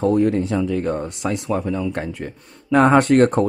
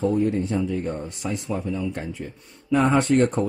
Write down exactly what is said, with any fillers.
头有点像这个 Sideswipe 那种感觉。那它是一个口